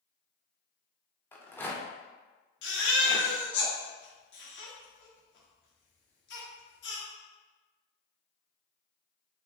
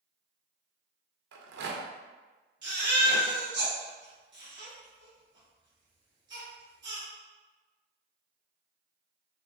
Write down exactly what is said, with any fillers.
(no speech)